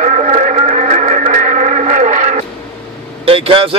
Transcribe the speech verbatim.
Hey, Kaz.